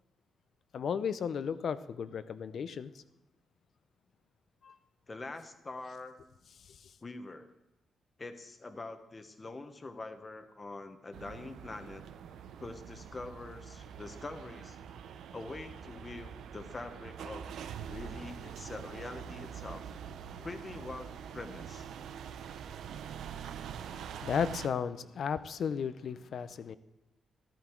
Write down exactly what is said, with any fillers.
I'm always on the lookout for good recommendations. The Last Star Weaver. It's about this lone survivor on a dying planet who discovers discovers a way to weave the fabric of really itself, reality itself. Pretty wild premise. That sounds absolutely fascinating.